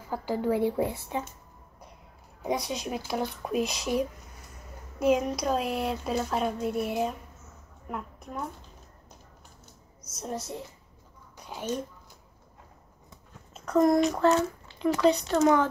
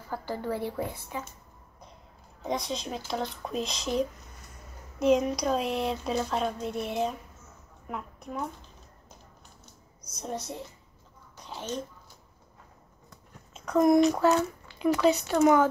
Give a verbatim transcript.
ho fatto due di queste. Adesso ci metto lo squishy dentro e ve lo farò vedere un attimo, solo se ok. Comunque in questo modo